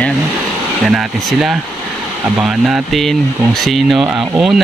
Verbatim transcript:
Ayan, yan natin sila. Abangan natin kung sino ang una